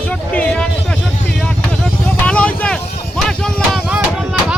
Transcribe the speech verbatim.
তেষট্টি, এক তেষট্টি, এক তেষট্টি, ভালো হয়েছে, মাশাআল্লাহ, মাশাআল্লাহ।